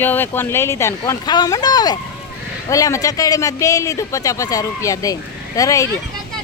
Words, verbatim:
હવે કોણ લઈ લીધા ને કોણ ખાવા માંડો હવે ઓલામાં ચકડીમાં બે લીધું પચાસ પચાસ રૂપિયા દઈને ધરાઈ રહ્યા